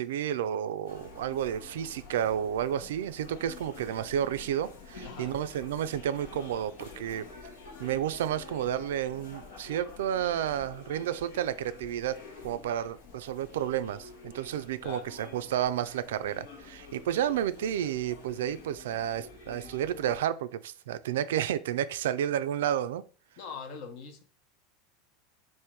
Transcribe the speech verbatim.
civil o algo de física o algo así, siento que es como que demasiado rígido y no me, no me sentía muy cómodo porque me gusta más como darle un cierta rienda suelta a la creatividad como para resolver problemas. Entonces vi como que se ajustaba más la carrera. Y pues ya me metí y pues de ahí pues a, a estudiar y trabajar porque pues tenía que, tenía que salir de algún lado, ¿no? No, era lo mismo.